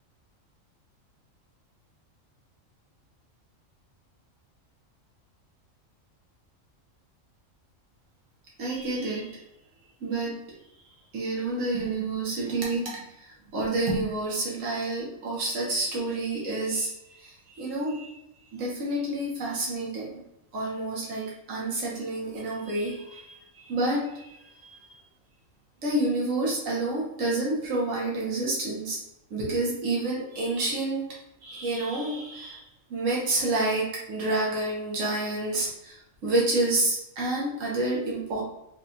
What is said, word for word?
I get it, but you know, the university or the universatile of such story is, you know, definitely fascinating, almost like unsettling in a way. But the universe alone doesn't provide existence because even ancient, you know, myths like dragon, giants, witches, and other impo-